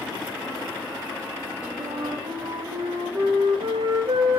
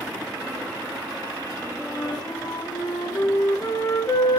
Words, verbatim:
(no speech)